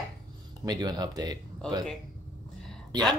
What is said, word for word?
May do an update. Okay. But yeah. I'm